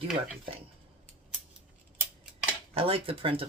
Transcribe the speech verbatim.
do everything. I like the print of